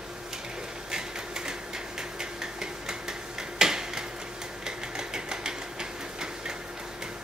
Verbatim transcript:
(no speech)